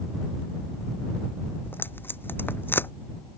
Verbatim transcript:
(no speech)